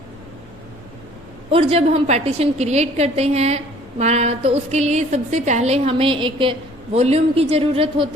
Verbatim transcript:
और जब हम पार्टीशन क्रिएट करते हैं तो उसके लिए सबसे पहले हमें एक वॉल्यूम की जरूरत होती है।